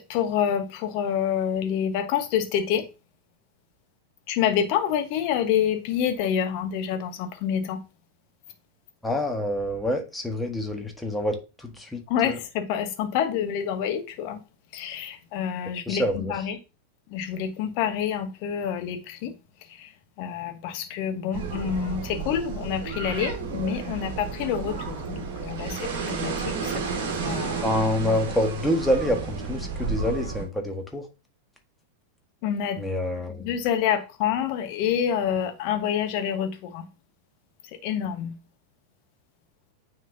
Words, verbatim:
pour, euh, pour euh, les vacances de cet été. Tu m'avais pas envoyé euh, les billets d'ailleurs, hein, déjà dans un premier temps. Ah, euh, ouais, c'est vrai, désolé, je te les envoie tout de suite. Ouais, ce serait pas sympa de les envoyer, tu vois. Euh, Pas de je souci, voulais alors. comparer. Je voulais comparer un peu euh, les prix. euh, parce que bon, on- c'est cool, on a pris l'aller, mais on n'a pas pris le retour. Donc là, c'est problématique. Ça coûte, euh, On a encore deux allées à prendre, parce que nous, c'est que des allées, c'est même pas des retours. on a Mais euh, deux allées à prendre et euh, un voyage aller-retour, hein. C'est énorme.